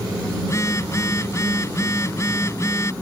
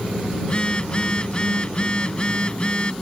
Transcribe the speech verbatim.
(no speech)